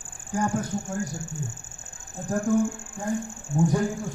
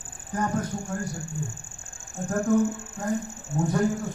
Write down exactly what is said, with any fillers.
કે આપણે શું કરી શકીએ, અથવા તો કાંઈક મૂંઝાઈએ તો